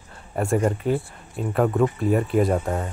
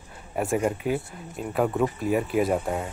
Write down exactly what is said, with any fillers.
ऐसे करके इनका ग्रुप क्लियर किया जाता है।